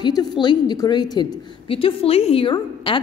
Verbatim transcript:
beautifully decorated. Beautifully here, add